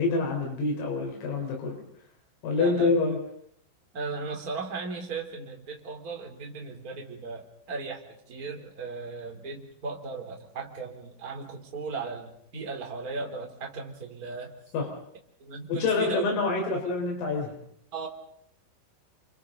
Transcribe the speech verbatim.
بعيدا عن البيت او الكلام ده كله، ولا انت ايه رايك؟ انا انا الصراحه يعني شايف ان البيت افضل. البيت بالنسبه لي بيبقى اريح بكتير. آه، بيت بقدر اتحكم، اعمل كنترول على البيئه اللي حواليا، اقدر اتحكم في ال- صح. ما يكونش فيه وتشغل كمان دوشه. نوعيه الافلام اللي انت عايزها. اه